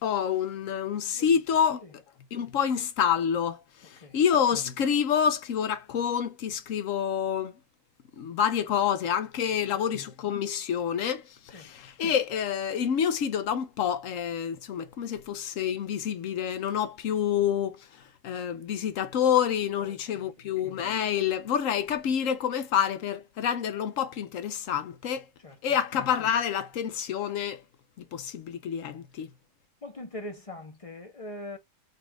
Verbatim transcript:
ho un, un sito un po' in stallo. Io scrivo, scrivo racconti, scrivo varie cose, anche lavori su commissione, e eh, il mio sito da un po' è, insomma, è come se fosse invisibile, non ho più eh, visitatori, non ricevo più mail. Vorrei capire come fare per renderlo un po' più interessante e accaparrare l'attenzione di possibili clienti. Molto interessante. Eh...